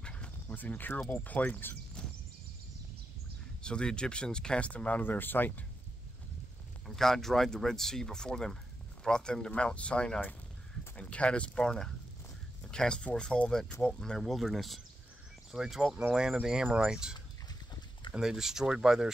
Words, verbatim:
with incurable plagues. So the Egyptians cast them out of their sight. And God dried the Red Sea before them, brought them to Mount Sinai and Kadesh Barnea, and cast forth all that dwelt in their wilderness. So they dwelt in the land of the Amorites, and they destroyed by their